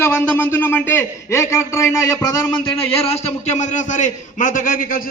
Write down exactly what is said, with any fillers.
వంద మంది ఉన్నామంటే ఏ కలెక్టర్ అయినా ఏ ప్రధానమంత్రి అయినా ఏ రాష్ట్ర ముఖ్యమంత్రి అయినా సరే మన దగ్గరికి కలిసి